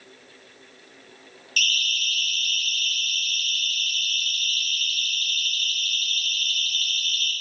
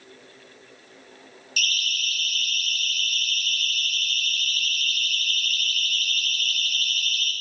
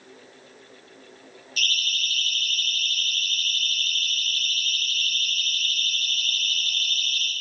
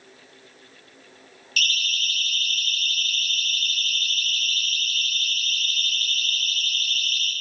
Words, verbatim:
(no speech)